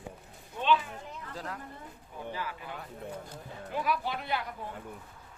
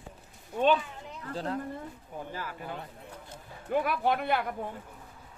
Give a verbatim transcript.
โอ้เดี๋ยวนะขออนุญาตครับลูกครับขออนุญาตครับผม